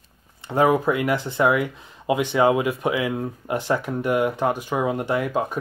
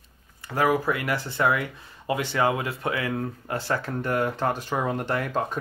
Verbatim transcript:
They're all pretty necessary. Obviously I would have put in a second uh, Dark Destroyer on the day, but I couldn't